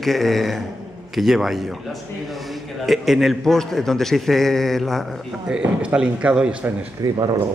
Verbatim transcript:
que, que lleva ello. En el post donde se dice la, eh, está linkado y está en Scribd, ahora lo